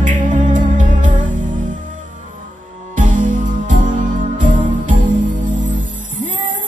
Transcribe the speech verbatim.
(no speech)